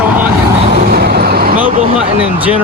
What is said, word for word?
Hunting, mobile hunting in general.